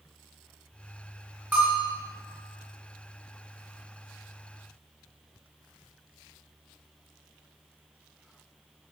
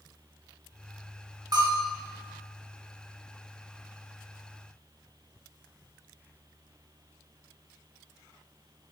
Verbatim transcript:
(no speech)